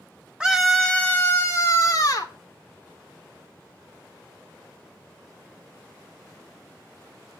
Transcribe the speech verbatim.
(no speech)